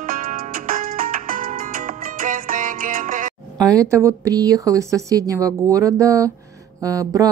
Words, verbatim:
А это вот приехал из соседнего города брат